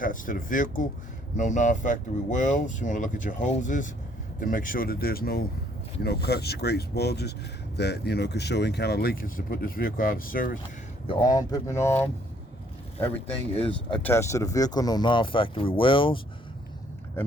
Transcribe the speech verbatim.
attached to the vehicle. No non-factory welds. You want to look at your hoses to make sure that there's no, you know, cuts, scrapes, bulges that, you know, could show any kind of leakage to put this vehicle out of service. The arm, pitman arm, everything is attached to the vehicle. No non-factory welds.